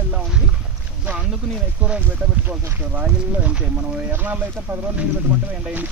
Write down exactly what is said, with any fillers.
ఎలా ఉంది. సో అందుకు నేను ఎక్కువ రోజులు పెట్టబెట్టుకోవాల్సి వస్తుంది. రాగిల్లో అంతే, మనం ఎర్నాల్లో అయితే పది రోజులు నీళ్ళు పెట్టుకుంటే ఎండ